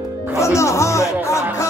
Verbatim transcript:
From the heart, I'm coming.